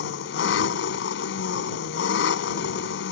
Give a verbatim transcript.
(no speech)